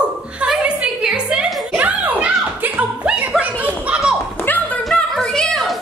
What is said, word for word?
Oh, hi, Miss McPherson. No! No! Get away from me! Bubble! No, they're not for you!